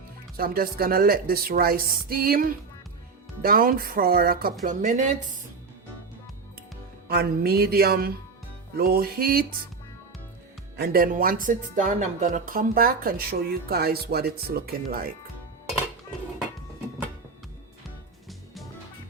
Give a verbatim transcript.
So I'm just gonna let this rice steam down for a couple of minutes on medium low heat, and then once it's done, I'm gonna come back and show you guys what it's looking like.